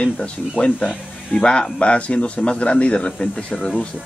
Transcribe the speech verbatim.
cincuenta y va, va haciéndose más grande y de repente se reduce.